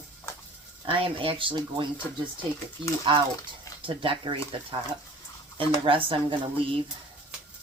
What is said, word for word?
I am actually going to just take a few out to decorate the top, and the rest I'm going to leave